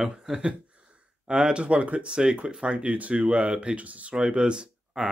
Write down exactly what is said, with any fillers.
I uh, just want to quick, say a quick thank you to uh, Patreon subscribers.